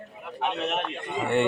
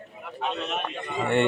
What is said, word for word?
এই